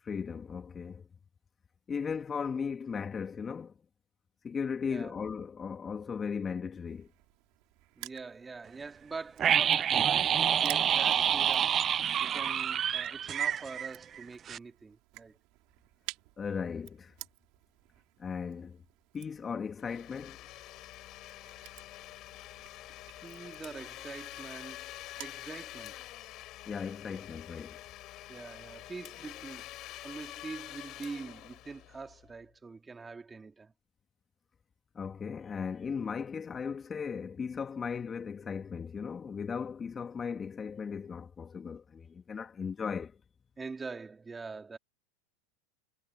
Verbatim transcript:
Freedom, okay. Even for me, it matters, you know. Security is Yeah, all, also very mandatory. yeah, yeah, yes. But uh, once we get that freedom, we can. Uh, it's enough for us to make anything, right? Uh, Right. And peace or excitement? Peace or excitement? Excitement. Yeah, excitement, right. Yeah, yeah. Peace will always peace will be within us, right? So we can have it anytime. Okay, and in my case, I would say peace of mind with excitement. You know, without peace of mind, excitement is not possible. I mean, you cannot enjoy it. Enjoy it. Yeah,